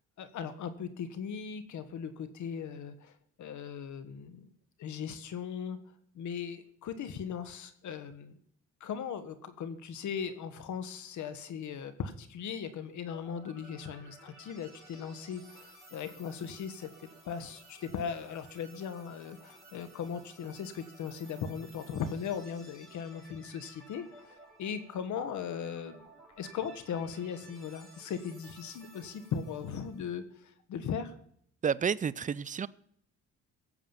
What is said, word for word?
Heu, alors un peu technique, un peu le côté, heu, hem, gestion, mais côté finance, hem, comment, heu, co comme tu sais, en France, c'est assez, heu, particulier, il y a quand même énormément d'obligations administratives. Là, tu t'es lancé, heu, avec ton associé, ça peut-être pas s tu t'es pas alors tu vas te dire, hein, heu heu, comment tu t'es lancé? Est-ce que tu t'es lancé d'abord en auto-entrepreneur ou bien vous avez carrément fait une société? Et comment, heu, est-ce comment tu t'es renseigné à ce niveau-là? Est-ce que ça a été difficile aussi pour, heu, vous de de le faire? Ça a pas été très difficile